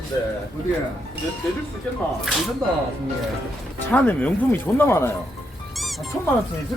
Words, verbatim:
네. 어디에? 내, 내줄 수 있겠나? 괜찮다, 형님. 차 안에 명품이 존나 많아요. 한 천만 원쯤 있을